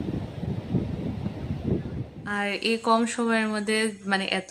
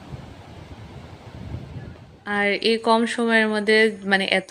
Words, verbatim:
আর এই কম সময়ের মধ্যে মানে এত